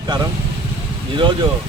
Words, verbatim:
నమస్కారం. ఈరోజు